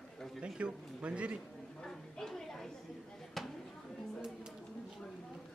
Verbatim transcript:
Thank you Manjiri.